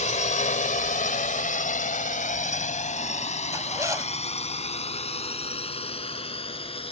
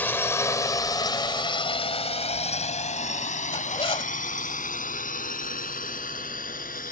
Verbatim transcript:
(no speech)